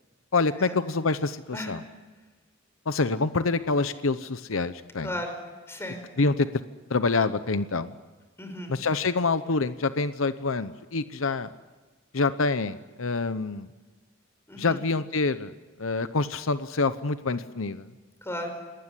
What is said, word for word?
Olha, como é que eu resolvo esta situação? Ou seja, vão perder aquelas skills sociais que têm Claro, e sim. que deviam ter ter trabalhado até então, mas Uhum. já chega uma altura em que já têm dezoito anos e que já já têm, hum, já Uhum. deviam ter, eh, a construção do self muito bem definida. Claro.